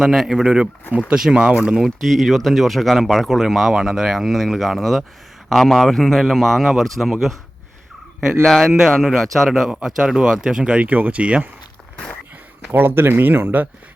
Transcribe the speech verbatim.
തന്നെ ഇവിടെ ഒരു മുത്തശ്ശി മാവുണ്ട്. നൂറ്റി ഇരുപത്തഞ്ച് വർഷക്കാലം പഴക്കമുള്ളൊരു മാവാണ്. അതായത് അങ്ങ് നിങ്ങൾ കാണുന്നത്. ആ മാവിൽ നിന്നെല്ലാം മാങ്ങ പറിച്ച് നമുക്ക് എല്ലാ എൻ്റെ ഒരു അച്ചാറിട അച്ചാറിടുക അത്യാവശ്യം കഴിക്കുകയൊക്കെ ചെയ്യാം. കുളത്തിൽ മീനുണ്ട്.